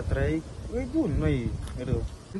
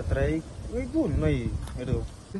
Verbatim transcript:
Trei, e bun, noi rău.